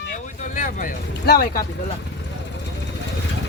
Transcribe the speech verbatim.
લેવું તો લે ભાઈ. લા ભાઈ કાપી દો લા.